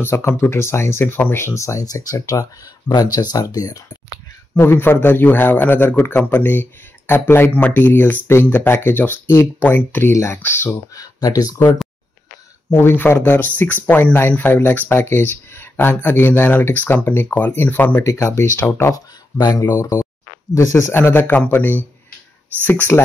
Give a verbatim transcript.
So computer science, information science, et cetera branches are there. Moving further, you have another good company, Applied Materials, paying the package of eight point three lakhs. So that is good. Moving further, six point nine five lakhs package, and again the analytics company called Informatica, based out of Bangalore. This is another company, six lakh